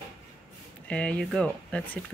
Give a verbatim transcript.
There you go. That's it.